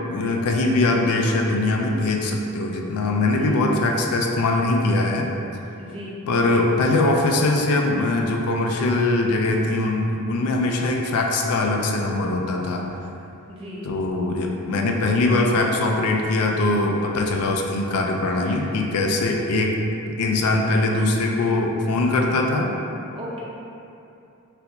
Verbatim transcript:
कहीं भी आप देश या दुनिया में भेज सकते हो। जितना मैंने भी बहुत फैक्स का इस्तेमाल नहीं किया है, जी। पर पहले ऑफिसेस या जो कमर्शियल जगह थी उन उनमें हमेशा एक फैक्स का अलग से नंबर होता था। जी। तो जब मैंने पहली बार फैक्स ऑपरेट किया तो पता चला उसकी कार्यप्रणाली कि कैसे एक इंसान पहले दूसरे को फोन करता था। ओके।